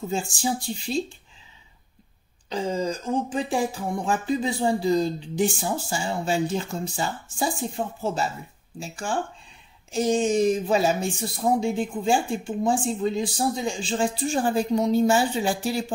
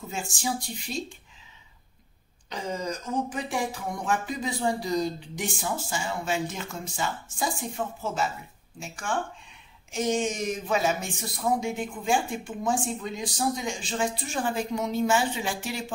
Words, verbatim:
découverte scientifique, euh, où peut-être on n'aura plus besoin de d'essence, hein, on va le dire comme ça. Ça, c'est fort probable, d'accord? Et voilà, mais ce seront des découvertes, et pour moi, si vous voulez, le sens de la... je reste toujours avec mon image de la téléportation.